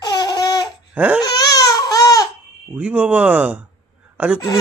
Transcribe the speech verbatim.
হ্যাঁ? উরি বাবা, আচ্ছা তুমি